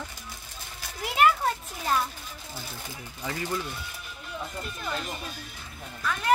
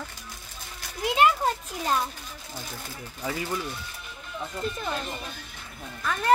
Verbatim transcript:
Video করছিলাম। আচ্ছা ঠিক আছে, আর কিছু বলবে?